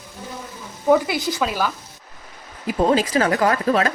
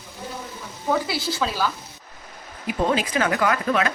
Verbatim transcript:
போட்டுட்டு இஷ்யூஸ் பண்ணிடலாம். இப்போது நெக்ஸ்ட்டு நாங்கள் காரத்துக்கு வடை